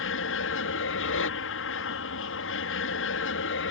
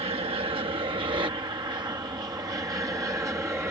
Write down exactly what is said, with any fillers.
(no speech)